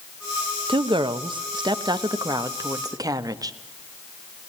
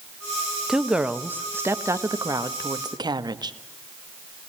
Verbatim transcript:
Two girls stepped out of the crowd towards the carriage.